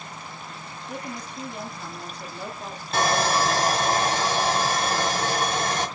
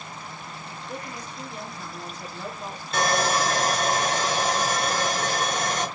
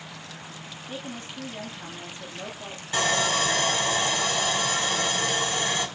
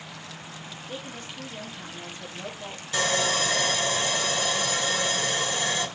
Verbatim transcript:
Taking the speed in comments with no false